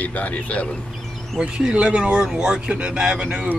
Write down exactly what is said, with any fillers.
ninety-seven. Was she living over in Washington Avenue?